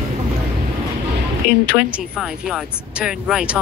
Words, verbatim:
In twenty-five yards, turn right on